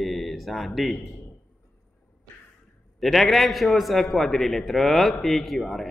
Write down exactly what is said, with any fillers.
D. The diagram shows a quadrilateral P Q R S.